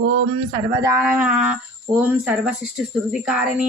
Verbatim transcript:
ఓం సర్వదా నమః. ఓం సర్వసృష్టి స్తుతికారిణి